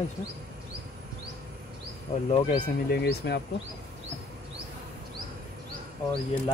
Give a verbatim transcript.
इसमें और लॉक ऐसे मिलेंगे इसमें आपको। और ये